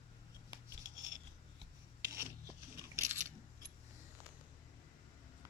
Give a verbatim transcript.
(no speech)